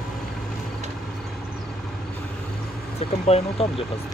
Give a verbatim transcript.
За комбайн ну там где-то стоит.